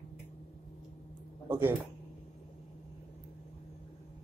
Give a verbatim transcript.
Okay.